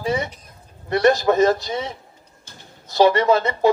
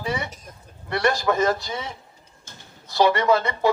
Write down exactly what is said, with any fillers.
Nilesh भैयाची Swabhimani